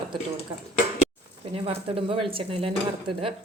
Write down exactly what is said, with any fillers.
വറുത്തിട്ട് കൊടുക്കാം. പിന്നെ വറുത്തിടുമ്പോൾ വെളിച്ചെണ്ണയിൽ തന്നെ വറുത്തിടുക.